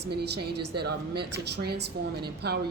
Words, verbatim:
many changes that are meant to transform and empower